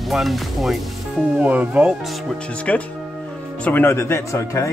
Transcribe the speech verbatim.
one point four volts, which is good. So we know that that's okay.